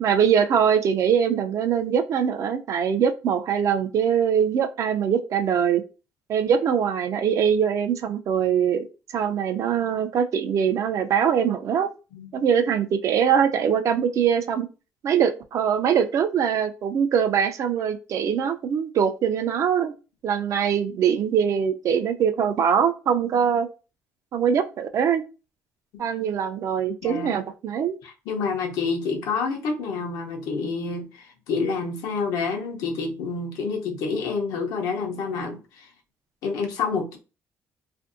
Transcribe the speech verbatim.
Mà bây giờ thôi, chị nghĩ em đừng có nên giúp nó nữa, tại giúp một hai lần chứ giúp ai mà giúp cả đời. Em giúp nó hoài nó y y vô em, xong rồi sau này nó có chuyện gì nó lại báo em nữa. Giống như cái thằng chị kể đó, chạy qua Campuchia xong mấy đợt ờ, mấy đợt trước là cũng cờ bạc, xong rồi chị nó cũng chuộc giùm cho nó. Lần này điện về chị nó kêu thôi bỏ, không có không có giúp nữa. Bao nhiêu lần rồi, đứa nào À, gặp nấy. nhưng mà mà chị chị có cái cách nào mà mà chị chị làm sao để chị chị ừ, kiểu như chị chỉ em thử coi để làm sao mà em em xong một